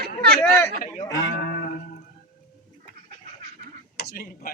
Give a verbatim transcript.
Swing pa.